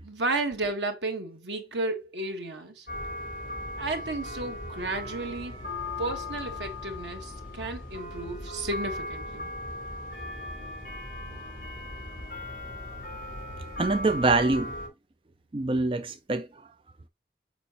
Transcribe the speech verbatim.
while developing weaker areas. I think so gradually personal effectiveness can improve significantly. Another valuable aspect